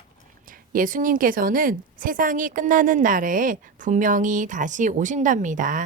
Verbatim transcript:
예수님께서는 세상이 끝나는 날에 분명히 다시 오신답니다.